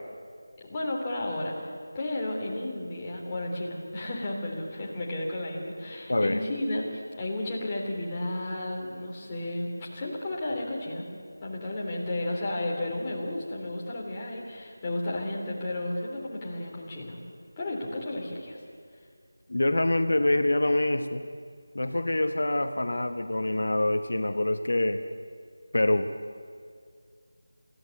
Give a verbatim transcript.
Bueno, por ahora. Pero en India, bueno, en China, perdón, me quedé con la India. A En ver. China hay mucha creatividad, no sé. Siento que me quedaría con China, lamentablemente. O sea, eh, Perú me gusta, me gusta lo que hay, me gusta la gente, pero siento que me quedaría con China. Pero ¿y tú qué tú elegirías? Yo realmente elegiría lo mismo. No es porque yo sea fanático ni nada de China, pero es que Perú.